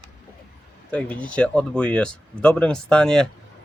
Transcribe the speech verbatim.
Tak jak widzicie, odbój jest w dobrym stanie.